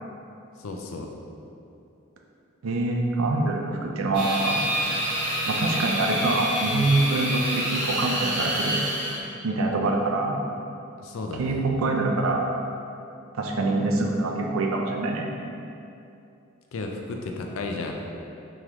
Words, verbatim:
そうそう。ええ、アイドルの服っていうのはあったな。ま、確かにあれか、モーニング娘。って結構カットされてるみたいなとこあるから、そうだね。ケーポップ アイドルだから、確かに盗むのは結構いいかもしれないね。けど服って高いじゃん。